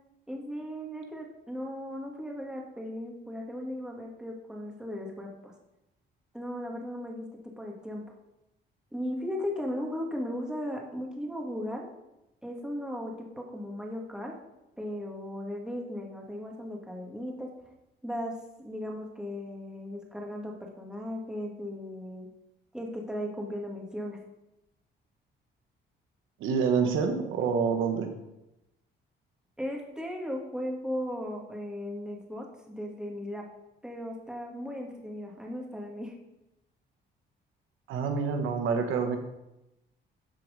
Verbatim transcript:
Y sí, de hecho, no, no fui a ver la película, según la iba a ver, pero con esto de los cuerpos. No, la verdad no me di este tipo de tiempo. Y fíjate que a mí un juego que me gusta muchísimo jugar es uno tipo como Mario Kart, pero de Disney, o sea, igual son de cadenitas, vas, digamos que descargando personajes y tienes que estar ahí cumpliendo misiones. ¿Y en el cel o dónde? Este lo juego en Xbox desde mi lap, pero está muy entretenido, al menos para mí. Ah, mira, no, Mario Kart